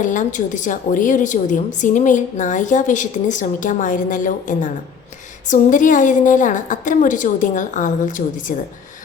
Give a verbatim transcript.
എല്ലാം ചോദിച്ച ഒരേ ഒരു ചോദ്യം സിനിമയിൽ നായികാവേഷത്തിന് ശ്രമിക്കാമായിരുന്നല്ലോ എന്നാണ്. സുന്ദരിയായതിനാലാണ് അത്തരം ഒരു ചോദ്യങ്ങൾ ആളുകൾ ചോദിച്ചത്.